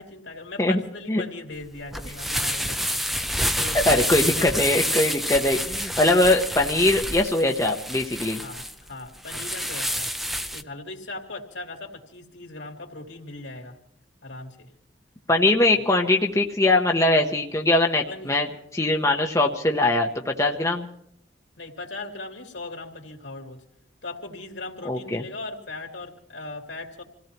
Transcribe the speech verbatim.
चिंता कर, मैं पर्सनली पनीर भेज दिया करूँगा। अरे कोई दिक्कत है, कोई दिक्कत है, मतलब पनीर या सोया चाप बेसिकली। हाँ पनीर या सोया चाप खा लो तो इससे आपको अच्छा खासा पच्चीस तीस ग्राम का प्रोटीन मिल जाएगा आराम से। पनीर में एक क्वांटिटी फिक्स या मतलब ऐसी, क्योंकि अगर नहीं मैं सीधे मानो शॉप से लाया तो पचास ग्राम नहीं, पचास ग्राम नहीं, सौ ग्राम पनीर खाओ रोज, तो आपको बीस ग्राम प्रोटीन मिलेगा और फैट और फैट्स और